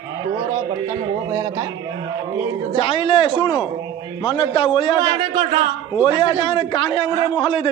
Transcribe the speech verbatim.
तोर बर्तन वो भैया था चाहिए सुनो मन ओलिया ओलिया कानिया गुड़े मुहले